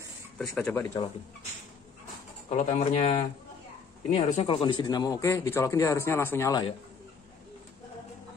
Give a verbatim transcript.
Terus kita coba dicolokin. Kalau timernya ini harusnya kalau kondisi dinamo oke, dicolokin dia harusnya langsung nyala ya.